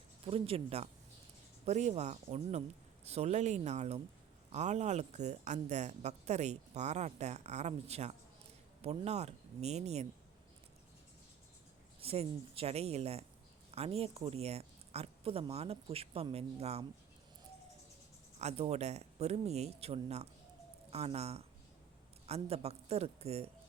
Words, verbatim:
புரிஞ்சுண்டா? பெரியவா ஒன்றும் சொல்லலைனாலும் ஆளாளுக்கு அந்த பக்தரை பாராட்ட ஆரம்பிச்சா. பொன்னார் மேனியன் செஞ்சடையில் அணியக்கூடிய அற்புதமான புஷ்பம் எல்லாம் அதோட பெருமையை சொன்னான். ஆனால் அந்த பக்தருக்கு